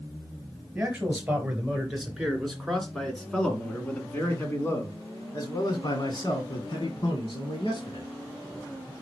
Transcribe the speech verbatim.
The actual spot where the motor disappeared was crossed by its fellow motor with a very heavy load, as well as by myself with heavy ponies only yesterday.